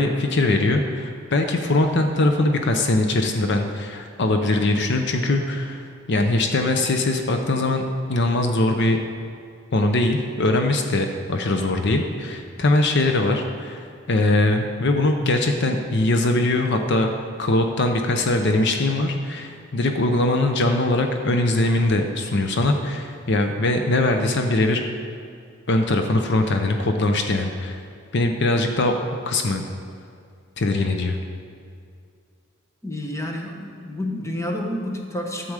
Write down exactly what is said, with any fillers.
fikir veriyor. Belki frontend tarafını birkaç sene içerisinde ben alabilir diye düşünüyorum. Çünkü yani H T M L, C S S baktığın zaman inanılmaz zor bir konu değil. Öğrenmesi de aşırı zor değil. Temel şeyleri var. Ee, ve bunu gerçekten iyi yazabiliyor. Hatta Claude'dan birkaç sefer denemişliğim var. Direkt uygulamanın canlı olarak ön izlenimini de sunuyor sana. Ya, ve ne verdiysen birebir ön tarafını, frontendini kodlamıştı yani. Beni birazcık daha o kısmı tedirgin ediyor. Yani bu dünyada bu, bu tip tartışmalar